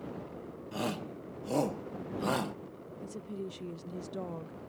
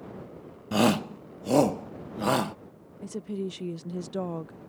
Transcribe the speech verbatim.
It's a pity she isn't his dog.